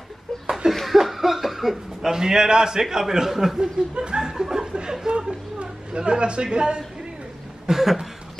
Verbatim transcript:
La mía era seca, pero... La mía era seca.